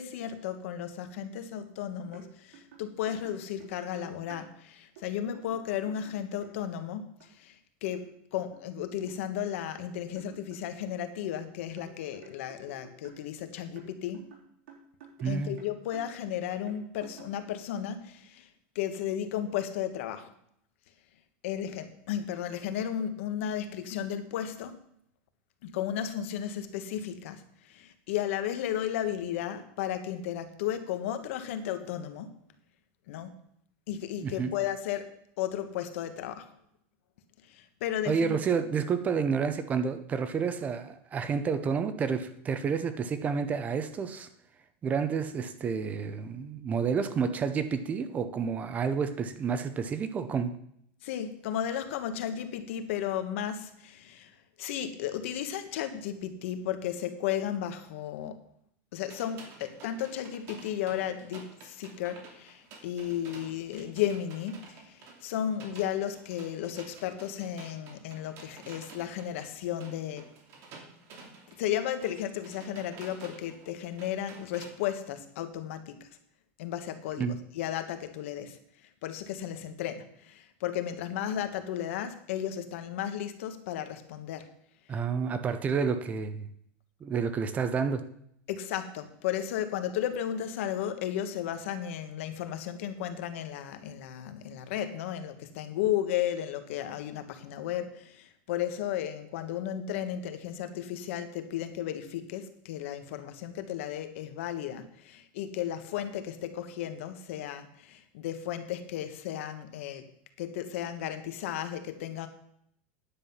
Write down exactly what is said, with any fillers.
Es cierto, con los agentes autónomos tú puedes reducir carga laboral. O sea, yo me puedo crear un agente autónomo que con, utilizando la inteligencia artificial generativa, que es la que, la, la que utiliza ChatGPT, mm. en que yo pueda generar un pers- una persona que se dedica a un puesto de trabajo. Le, ay, perdón, le genero un, una descripción del puesto con unas funciones específicas y a la vez le doy la habilidad para que interactúe con otro agente autónomo, ¿no? Y, y que uh-huh. pueda hacer otro puesto de trabajo. Pero de Oye, fin... Rocío, disculpa la ignorancia, cuando te refieres a agente autónomo, ¿te, ref- te refieres específicamente a estos grandes este, modelos como ChatGPT o como a algo espe- más específico? ¿Cómo? Sí, con modelos como ChatGPT, pero más... Sí, utilizan ChatGPT porque se cuelgan bajo... O sea, son tanto ChatGPT y ahora DeepSeeker y Gemini son ya los que los expertos en, en lo que es la generación de... Se llama inteligencia artificial generativa porque te generan respuestas automáticas en base a códigos mm. y a data que tú le des. Por eso es que se les entrena. Porque mientras más data tú le das, ellos están más listos para responder. Ah, a partir de lo que, de lo que le estás dando. Exacto. Por eso cuando tú le preguntas algo, ellos se basan en la información que encuentran en la, en la, en la red, ¿no? En lo que está en Google, en lo que hay una página web. Por eso eh, cuando uno entrena inteligencia artificial, te piden que verifiques que la información que te la dé es válida y que la fuente que esté cogiendo sea de fuentes que sean... Eh, que te sean garantizadas de que tengan